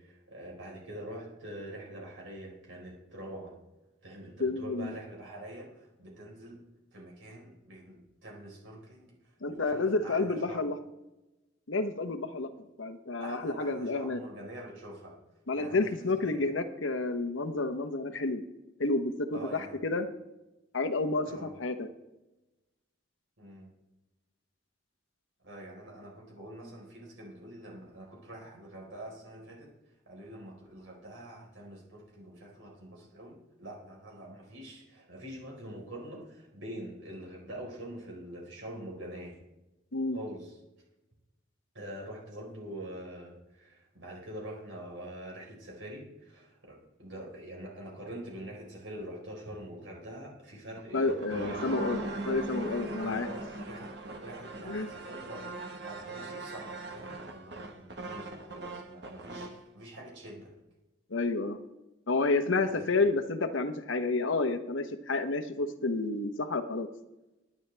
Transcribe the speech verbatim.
آه، بعد كده رحت رحلة بحرية كانت روعة. فاهم انت بتروح بقى رحلة بحرية، بتنزل في مكان بتعمل سنوركلينج، انت بتشوف نازل في قلب أحلى البحر شعاب. الاحمر، نازل في قلب البحر الاحمر، فانت احلى أحلى حاجه أحلى هتلاقيها شعاب هناك. مرجانية بتشوفها. ما انا نزلت يعني سنوكلينج هناك، آه، المنظر المنظر هناك حلو، حلو بالذات وانت اه تحت يعني كده، حاجات اول مره تشوفها في اه حياتك. مم. آه يعني انا انا كنت بقول مثلا، في ناس كانت بتقول لي لما انا كنت رايح الغردقه السنه اللي فاتت، قالوا لي لما تروح الغردقه هتعمل سنوركلينج ومش عارف ايه وهتنبسط قوي. لا لا لا لا، مفيش مفيش وجه مقارنه بين الغردقه وشرم في ال- في الشعاب المرجانيه مم. خالص. آه رحت برضو آه بعد كده رحنا آه رحله سفاري. جر... يعني انا قارنت بين رحله سفاري اللي رحتها شرم والغردقه، في فرق فرق آه، سما جبار. وارض، فرق سما وارض، انا عارف. رحله رحله رحله سفاري تحفه. هتبص في السما فاهم اللي هو انت ماشي وخلاص، ما ما فيش ما فيش حاجه تشدك. ايوه، هو هي اسمها سفاري بس انت ما بتعملش حاجه، هي اه انت ماشي في حاجة، ماشي في وسط الصحراء خلاص.